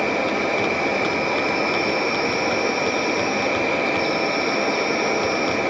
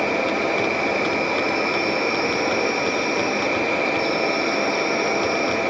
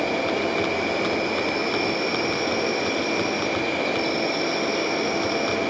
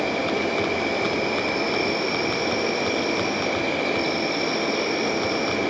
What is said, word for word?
(no speech)